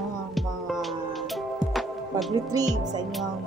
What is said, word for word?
mga pag-retrieve sa inyong